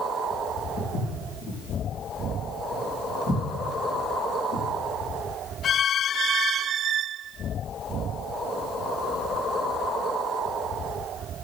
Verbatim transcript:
(no speech)